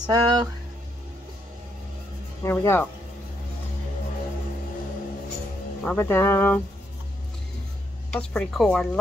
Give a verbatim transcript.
So there we go. Rub it down. That's pretty cool. I love